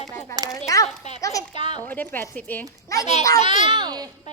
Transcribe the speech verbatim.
แปดแปดแปดเก้าเก้าสิบเก้าโอ้ได้แปดสิบเองได้แปดเก้า